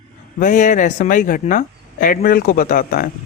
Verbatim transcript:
वह यह रहस्यमयी घटना एडमिरल को बताता है।